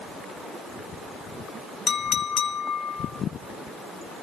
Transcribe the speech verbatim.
(no speech)